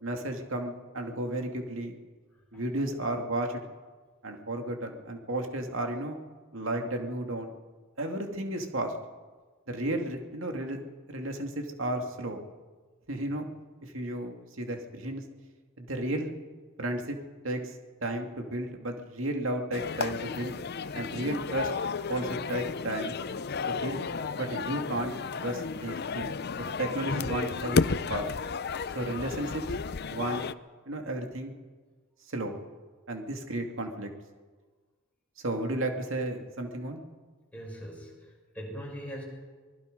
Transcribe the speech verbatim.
Message come and go very quickly. Videos are watched and forgotten, and posts are, you know, liked and moved on. Everything is fast. The real, you know, rela- relationships are slow. You know, if you see the experience, the real friendship takes time to build, but real love takes time to build, and real trust also takes time to build, but you can't rush it. So technology wants everything fast. So relationship want, you know, everything slow, and this create conflicts. So would you like to say something on? Yes, yes. Technology has